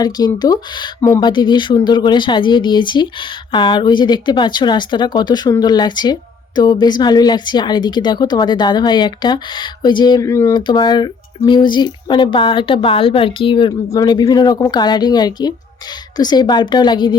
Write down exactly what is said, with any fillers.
আর কিন্তু মোমবাতি দিয়ে সুন্দর করে সাজিয়ে দিয়েছি। আর ওই যে দেখতে পাচ্ছ রাস্তাটা কত সুন্দর লাগছে, তো বেশ ভালোই লাগছে। আর এদিকে দেখো তোমাদের দাদাভাই একটা ওই যে তোমার মিউজিক মানে বা একটা বাল্ব আর কি, মানে বিভিন্ন রকম কালারিং আর কি, তো সেই বাল্বটাও লাগিয়ে